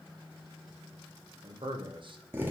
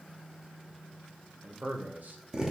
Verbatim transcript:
and Burgos.